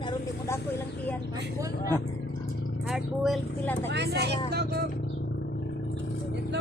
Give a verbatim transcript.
Karon di mo dako ilang tiyan. Hard boiled pila tag isa.